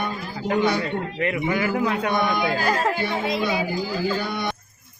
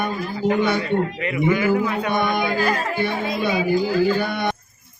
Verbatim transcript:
మూలకు